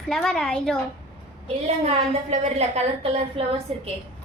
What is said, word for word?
ஃப்ளவரா இதோ இல்லங்க அந்த ஃப்ளவர் இல்ல கலர் கலர் ஃப்ளவர்ஸ் இருக்கே